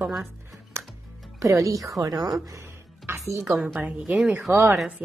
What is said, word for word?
más prolijo, ¿no? Así como para que quede mejor, ¿sí?